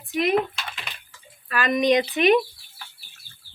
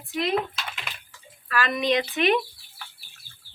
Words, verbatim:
আর নিয়েছি